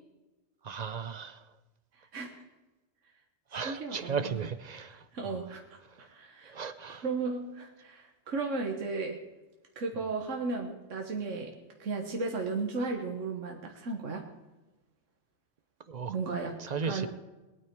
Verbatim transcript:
아, 신기하다. 최악이네. 어, 그러면, 그러면 이제 그거 하면 나중에 그냥 집에서 연주할 용으로만 딱 산 거야? 어, 뭔가 사실 집, 약간,